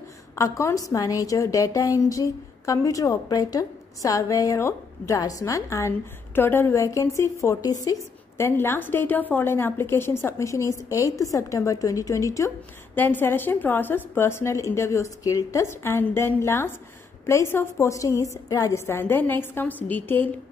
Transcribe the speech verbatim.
accounts manager, data entry, computer operator, surveyor or draftsman, and total vacancy forty-six. Then last date of online application submission is eighth September twenty twenty-two. Then selection process, personal interview, skill test, and then last place of posting is Rajasthan. Then next comes detailed